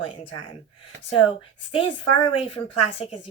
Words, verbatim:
point in time. So stay as far away from plastic as you